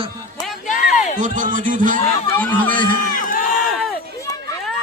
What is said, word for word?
Court पर मौजूद है, इन हो गए हैं।